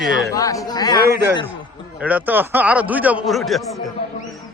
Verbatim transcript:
এটা তো আরো দুইটা উপরে উঠে আছে।